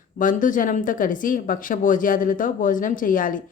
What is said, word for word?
బంధుజనంతో కలిసి భక్ష్యభోజ్యాదులతో భోజనం చేయాలి.